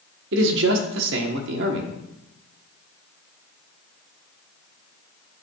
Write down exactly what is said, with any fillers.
It is just the same with the army.